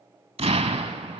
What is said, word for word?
(no speech)